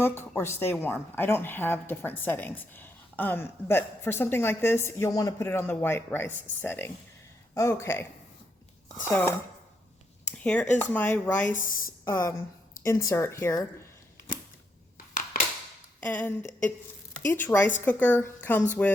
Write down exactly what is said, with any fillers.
cook or stay warm. I don't have different settings. Um, but for something like this, you'll want to put it on the white rice setting. Okay, so here is my rice um, insert here. And it each rice cooker comes with